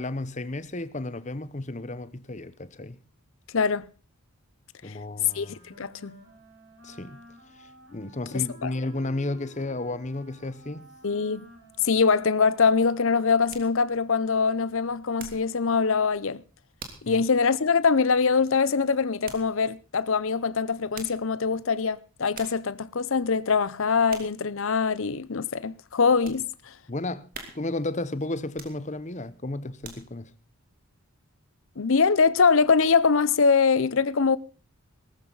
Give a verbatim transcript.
hablamos en seis meses y cuando nos vemos es como si nos hubiéramos visto ayer, ¿cachai? Claro. Sí, sí Como, te cacho. sí. Entonces, Eso ¿tenía pasa. algún amigo que sea o amigo que sea así? Sí, sí, igual tengo hartos amigos que no los veo casi nunca, pero cuando nos vemos es como si hubiésemos hablado ayer. Y en Mm, general siento que también la vida adulta a veces no te permite como ver a tus amigos con tanta frecuencia como te gustaría. Hay que hacer tantas cosas entre trabajar y entrenar y, no sé, hobbies. Buena, tú me contaste hace poco que se fue tu mejor amiga. ¿Cómo te sentís con eso? Bien, de hecho hablé con ella como hace, yo creo que como